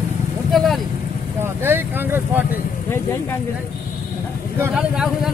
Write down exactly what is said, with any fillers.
Jai Congress party. Jai Congress. Rahul Gandhi